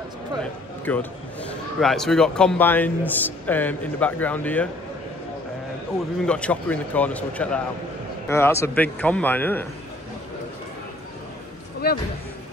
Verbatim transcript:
Good. Right, so we've got combines um, in the background here. Um, oh, we've even got a chopper in the corner, so we'll check that out. Oh, that's a big combine, isn't it? Are we having it?